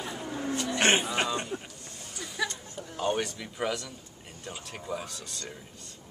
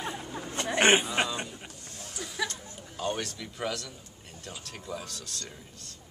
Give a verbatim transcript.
um, always be present and don't take life so serious.